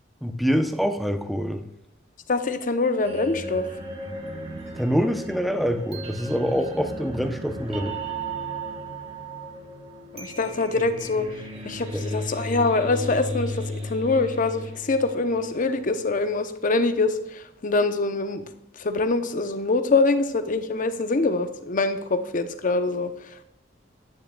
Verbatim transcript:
Und Bier ist auch Alkohol. Ich dachte, Ethanol wäre Brennstoff. Ethanol ist generell Alkohol. Das ist aber auch oft in Brennstoffen drin. Ich dachte halt direkt so, ich habe gedacht so, ah ja, weil alles veressen ist das Ethanol. Ich war so fixiert auf irgendwas Öliges oder irgendwas Brenniges. Und dann so ein Verbrennungs-, also Motording, das hat eigentlich am meisten Sinn gemacht. In meinem Kopf jetzt gerade so.